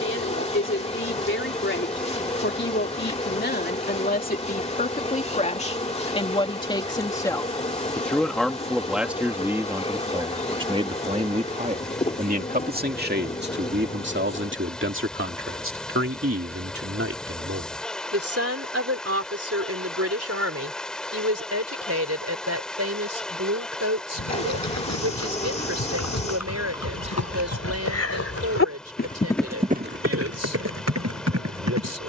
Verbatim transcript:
Man is indeed very brave, for he will eat none unless it be perfectly fresh and what he takes himself. He threw an armful of last year's leaves onto the fire, which made the flame leap higher, and the encompassing shades to weave themselves into a denser contrast, turning eve into night and morning. The son of an officer in the British Army, he was educated at that famous Blue Coat School, which is interesting to Americans because Lamb and Coleridge attended it. Yes.